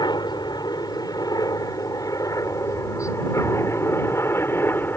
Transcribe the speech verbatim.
(no speech)